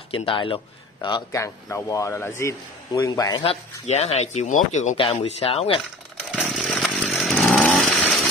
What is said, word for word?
trên tay luôn. Đó, căng đầu bò là zin nguyên bản hết, giá hai triệu mốt cho con K mười sáu nha.